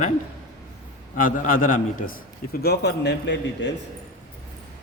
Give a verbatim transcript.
and other other ammeters. If you go for nameplate details,